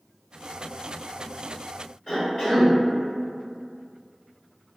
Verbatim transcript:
(no speech)